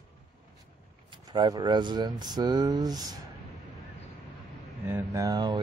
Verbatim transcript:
private residences, and now